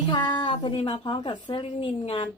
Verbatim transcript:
ค่ะพอดีมาพร้อมกับเสื้อลินินงาน